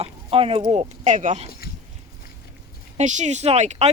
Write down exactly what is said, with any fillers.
on a walk ever. And she's like, I